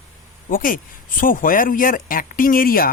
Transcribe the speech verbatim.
Okay, so where we are acting area